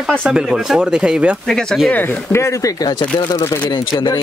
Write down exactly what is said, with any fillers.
बिल्कुल। और दिखाइए भैया, ये डेढ़ रुपए के, अच्छा डेढ़ दो रुपए के रेंज के अंदर